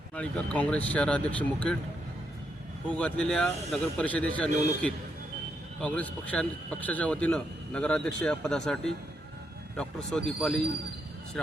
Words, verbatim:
नाळीकर काँग्रेस शहराध्यक्ष मुखेड होऊ घातलेल्या नगर परिषदेच्या निवडणुकीत काँग्रेस पक्षा पक्षाच्या वतीनं नगराध्यक्ष या पदासाठी डॉक्टर सौ दीपाली